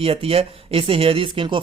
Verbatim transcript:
आती है, इससे हेयरी स्किन को